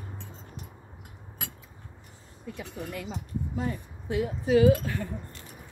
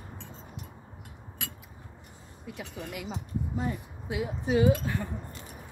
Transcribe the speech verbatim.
ไปจับสวนเองป่ะไม่ซื้อซื้อ